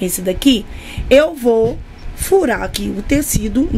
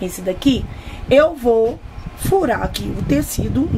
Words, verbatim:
esse daqui, eu vou furar aqui o tecido